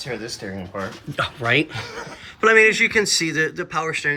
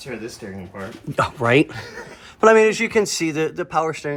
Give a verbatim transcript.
tear this steering apart. Oh, right? But I mean, as you can see, the, the power steering